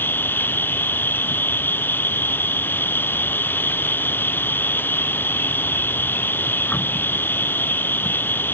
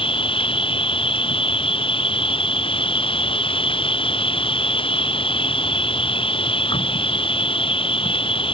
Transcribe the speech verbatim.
(no speech)